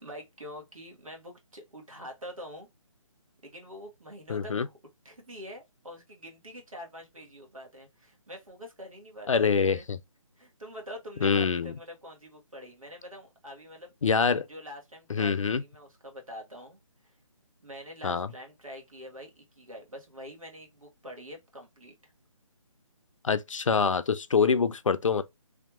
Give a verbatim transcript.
भाई क्योंकि मैं बुक उठाता तो हूँ, लेकिन वो बुक महीनों हम्म। तक उठती है और उसकी गिनती के चार पांच पेज ही हो पाते हैं। मैं फोकस कर ही नहीं पाता अरे। उस पे। तुम बताओ तुमने अभी तक हम्म। मतलब कौन सी बुक पढ़ी? मैंने बताऊं अभी मतलब यार। जो लास्ट टाइम हम्म ट्राई की हम्म। थी मैं उसका बताता हूँ। मैंने लास्ट हाँ। टाइम ट्राई की है भाई इकिगाई, बस वही मैंने एक बुक पढ़ी है कंप्लीट। अच्छा, तो स्टोरी बुक्स पढ़ते हो?